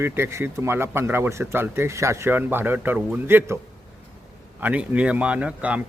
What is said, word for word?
taxi तुम्हाला पंधरा वर्ष चालते, शासन भाडं ठरवून देतो आणि नियमानं काम